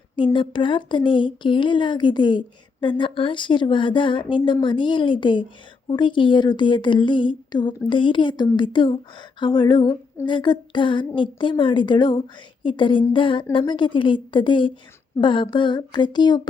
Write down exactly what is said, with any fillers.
ನಿನ್ನ ಪ್ರಾರ್ಥನೆ ಕೇಳಲಾಗಿದೆ. ನನ್ನ ಆಶೀರ್ವಾದ ನಿನ್ನ ಮನೆಯಲ್ಲಿದೆ. ಹುಡುಗಿಯ ಹೃದಯದಲ್ಲಿ ತು ಧೈರ್ಯ ತುಂಬಿತು. ಅವಳು ನಗುತ್ತಾ ನಿದ್ದೆ ಮಾಡಿದಳು. ಇದರಿಂದ ನಮಗೆ ತಿಳಿಯುತ್ತದೆ, ಬಾಬಾ ಪ್ರತಿಯೊಬ್ಬ